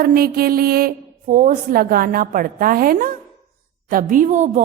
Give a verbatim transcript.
करने के लिए फोर्स लगाना पड़ता है ना, तभी वो